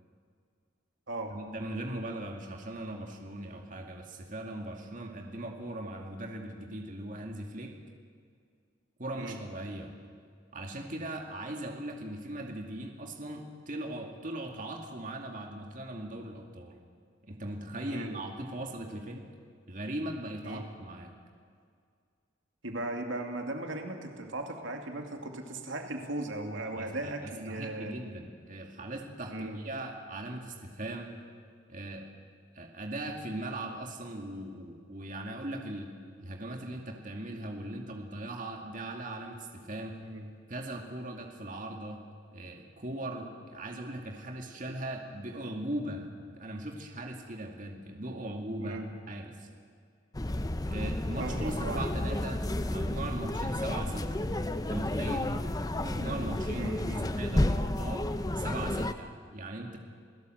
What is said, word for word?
اه. ده من غير مبالغة، مش عشان أنا برشلوني أو حاجة، بس فعلا برشلونة مقدمة كورة مع المدرب الجديد اللي هو هانزي فليك، كورة مش امم. طبيعية. علشان كده عايز أقول لك إن في مدريديين أصلا طلعوا طلعوا تعاطفوا معانا بعد ما طلعنا من دوري الأبطال. أنت متخيل امم. العاطفة وصلت لفين؟ غريمك بقى يتعاطف امم. معاك. يبقى يبقى ما دام غريمة تتعاطف معاك، يبقى انت كنت تستحق الفوز، او او يستحق ادائك يستحق ي... جدا. الحالات التحكيمية امم. علامة استفهام. آه، أدائك في الملعب أصلا و- ويعني أقول لك ال- الهجمات اللي أنت بتعملها واللي أنت بتضيعها دي عليها علامة استفهام. امم. كذا كورة جت في العارضة. آه، كور عايز أقول لك الحارس شالها بأعجوبة. أنا ما شفتش حارس كده بجد، بأعجوبة امم. حارس. آه، الماتش خلص مظبوط. أربعة ثلاثة، مجموع الماتشين سبعة ستة. أنت متخيل؟ مجموع الماتشين صحيح دوري الأبطال سبعة ستة. يعني أنت